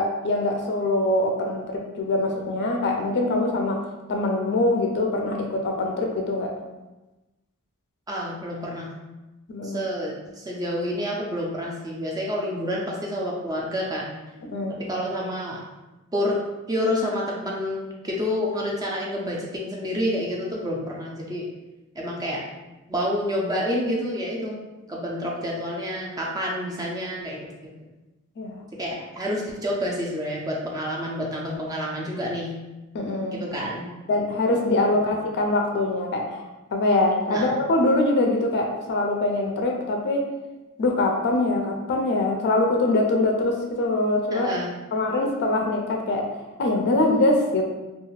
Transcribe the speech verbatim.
ya nggak solo open trip juga, maksudnya kayak mungkin kamu sama temenmu gitu pernah ikut open trip gitu nggak? Ah, belum pernah. Se Hmm. Sejauh ini aku belum pernah sih. Biasanya kalau liburan pasti sama keluarga kan. Tapi Hmm. kalau sama pure pure sama temen gitu ngerencanain ngebudgeting sendiri kayak gitu tuh belum pernah. Jadi emang kayak mau nyobain gitu ya itu kebentrok jadwalnya kapan misalnya kayak gitu gitu. Ya. Jadi kayak harus dicoba sih sebenarnya buat pengalaman, buat tambah pengalaman juga nih. Gitu Mm-mm. kan. Dan harus dialokasikan waktunya kayak apa ya, kadang Nah, aku dulu juga gitu kayak selalu pengen trip tapi duh kapan ya kapan ya selalu ketunda-tunda terus gitu loh. Cuma heeh. kemarin setelah nikah kayak ah ya udahlah guys gitu.